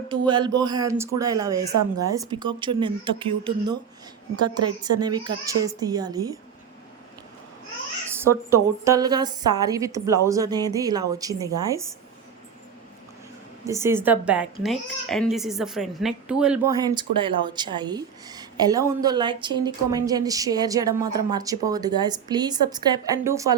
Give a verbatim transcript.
Two elbow hands కూడా ఇలా వేసాం గాయస్. పికాక్ చూడండి ఎంత క్యూట్ ఉందో. ఇంకా థ్రెడ్స్ అనేవి కట్ చేసి తీయాలి. సో టోటల్గా సారీ విత్ బ్లౌజ్ అనేది ఇలా వచ్చింది guys. This is the back neck and this is the front neck. Two elbow hands కూడా ఇలా వచ్చాయి. ఎలా ఉందో లైక్ చేయండి, కామెంట్ చేయండి, షేర్ చేయడం మాత్రం మర్చిపోవద్దు guys. Please subscribe and do follow.